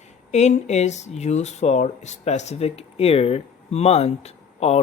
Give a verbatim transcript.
In is used for specific year, month, or